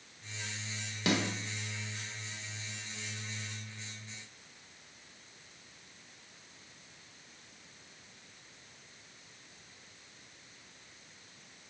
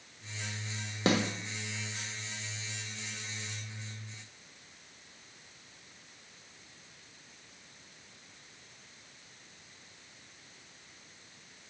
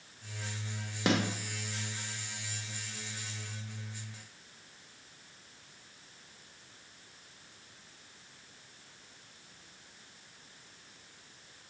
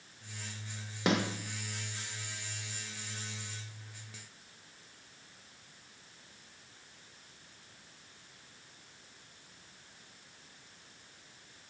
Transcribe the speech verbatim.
(no speech)